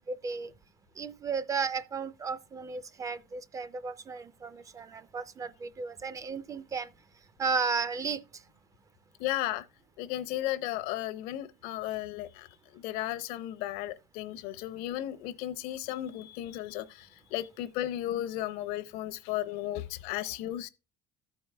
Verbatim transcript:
It, i- if uh, the account of phone is hacked, this time the personal information and personal videos and anything can uh, leaked. Yeah, we can see that uh, uh, even uh, like, there are some bad things also. Even we can see some good things also. Like people use uh, mobile phones for notes, as you